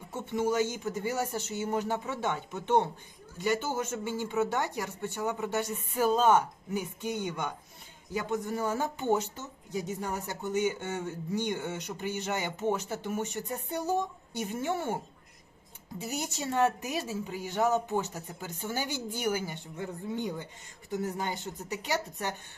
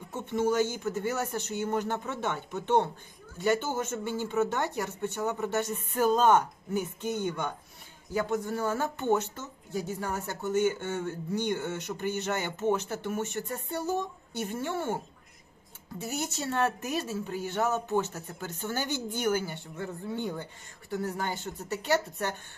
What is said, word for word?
купнула її, подивилася, що її можна продати. Потім, для того, щоб мені продати, я розпочала продажі з села, не з Києва. Я подзвонила на пошту, я дізналася, коли е, дні, е, що приїжджає пошта, тому що це село, і в ньому двічі на тиждень приїжджала пошта. Це пересувне відділення, щоб ви розуміли. Хто не знає, що це таке, то це